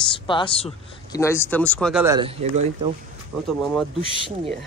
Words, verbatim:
espaço que nós estamos com a galera. E agora então vamos tomar uma duchinha.